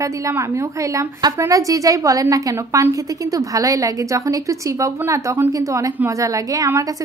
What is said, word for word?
দিলাম, আমিও খাইলাম। আপনারা যে যাই বলেন না কেন, পান খেতে কিন্তু ভালোই লাগে। যখন একটু চিবাবো না তখন কিন্তু অনেক মজা লাগে। আমার কাছে